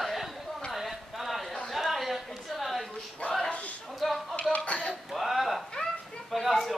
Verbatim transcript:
Encore en arrière, vers l'arrière, vers l'arrière, et tire vers la gauche. Voilà, encore, encore, voilà. Pas grave, c'est